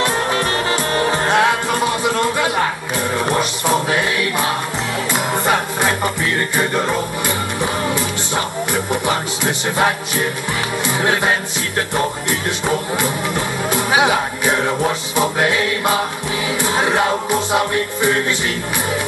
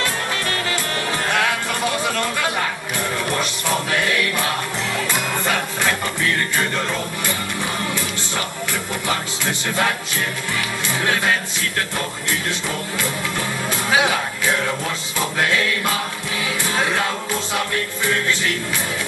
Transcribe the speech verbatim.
Uit de water nog een lekkere worst van de ema. Vet papiertje erop. Stapdruppel langs met zijn vetje. De vent ziet het toch niet dus kom. Een lekkere worst van de ema. Rauwkost zou ik veel gezien.